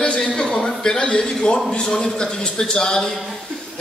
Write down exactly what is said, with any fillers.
Per esempio come per allievi con bisogni educativi speciali.